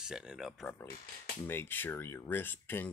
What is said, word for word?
setting it up properly. Make sure your wrist pin